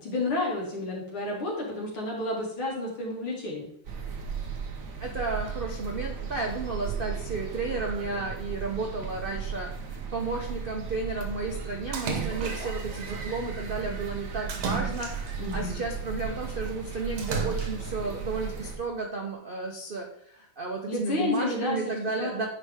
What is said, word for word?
Тебе нравилась именно твоя работа, потому что она была бы связана с твоим увлечением? Это хороший момент. Да, я думала стать тренером, я и работала раньше помощником тренера в моей стране. В моей стране все вот эти дипломы и так далее было не так важно. Mm-hmm. А сейчас проблема в том, что я живу в стране, где очень все довольно-таки строго там с вот этими бумажками, да, и так далее. Да.